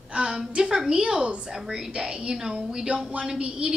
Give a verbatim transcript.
um, different meals every day. You know, we don't want to be eating